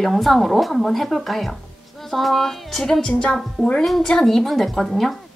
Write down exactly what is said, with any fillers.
영상으로 한번 해볼까 해요. 그래서 지금 진짜 올린 지 한 이 분 됐거든요.